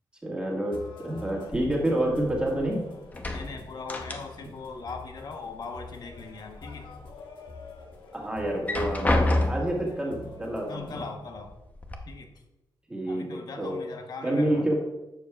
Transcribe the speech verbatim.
चलो अ, ठीक है फिर, और कुछ बचा तो नहीं? नहीं नहीं, पूरा हो गया। और सिर्फ वो आप इधर आओ, बावर्ची देख लेंगे आप, ठीक है? हाँ यार, वो आज या फिर कल? कल आता कल हूँ। कल आओ, कल आओ, ठीक है? अभी ठीक तो है, जाता तो हूँ मैं, जरा काम कल है मेरे मिल को। के